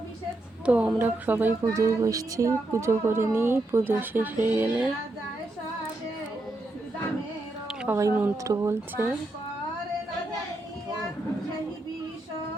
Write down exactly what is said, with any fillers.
তো আমরা সবাই পুজোয় বসছি, পুজো করে নিই। পুজো শেষ হয়ে গেলে সবাই মন্ত্র বলছে।